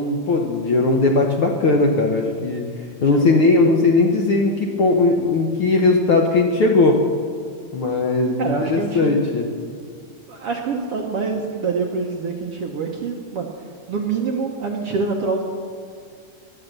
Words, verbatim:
pô, gerou um debate bacana, cara. Acho que eu não sei nem, eu não sei nem dizer em que, em que resultado que a gente chegou, mas cara, interessante. Acho que o resultado mais que daria pra dizer que a gente chegou é que, mano, no mínimo, a mentira natural